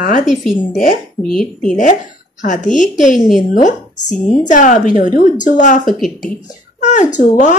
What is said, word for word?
ആതിഫിന്റെ വീട്ടിലെ ഹദീഖയിൽ നിന്നും സിൻജാബിനൊരു ജുവാഫ് കിട്ടി. ആ ജുവാ